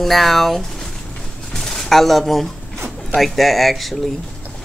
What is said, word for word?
now. I love them like that actually.